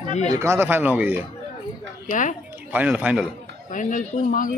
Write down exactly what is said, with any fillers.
ये कहाँ तक फाइनल हो गई है? क्या है फाइनल? फाइनल फाइनल टू मांग